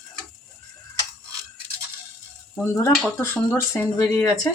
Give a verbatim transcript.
বন্ধুরা কত সুন্দর সেন্ট বেরিয়ে গেছে।